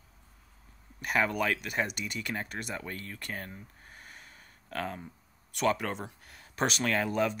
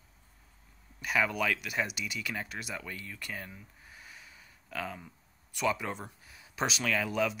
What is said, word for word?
have a light that has D T connectors. That way you can um, swap it over. Personally, I love